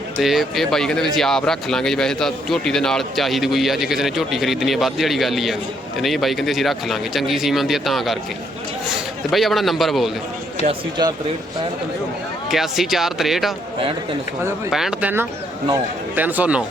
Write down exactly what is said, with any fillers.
ਤੇ ਇਹ ਬਾਈ ਕਹਿੰਦੇ ਵੀ ਅਸੀਂ ਆਪ ਰੱਖ ਲਾਂਗੇ। ਵੈਸੇ ਤਾਂ ਝੋਟੀ ਦੇ ਨਾਲ ਚਾਹੀਦੀ ਕੋਈ ਆ, ਜੇ ਕਿਸੇ ਨੇ ਝੋਟੀ ਖਰੀਦਣੀ ਹੈ ਵੱਧ ਵਾਲੀ ਗੱਲ ਹੀ ਆ ਤੇ ਨਹੀਂ ਬਾਈ ਕਹਿੰਦੇ ਅਸੀਂ ਰੱਖ ਲਾਂਗੇ, ਚੰਗੀ ਸੀਮਨ ਦੀ ਆ ਤਾਂ ਕਰਕੇ। ਤੇ ਬਾਈ ਆਪਣਾ ਨੰਬਰ ਬੋਲ ਦਿਓ। ਇਕਿਆਸੀ ਚਾਰ ਤਰੇਹਠ ਪੈਂਹਠ ਤਿੰਨ ਸੌ ਇਕਿਆਸੀ ਚਾਰ ਤਰੇਹਠ ਪੈਂਹਠ ਤਿੰਨ ਸੌ ਪੈਂਹਠ ਤਿੰਨ ਨੌ ਤਿੰਨ ਸੌ ਨੌ।